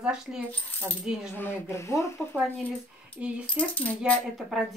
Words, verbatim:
Зашли в денежный эгрегор, поклонились. И, естественно, я это проделала.